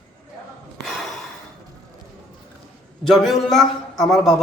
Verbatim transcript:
জবিউল্লাহ আমার বাবা।